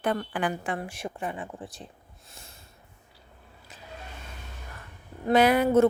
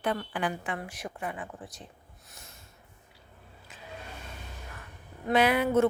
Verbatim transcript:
अनंतम अनंतम शुक्राना गुरु जी। मैं गुरु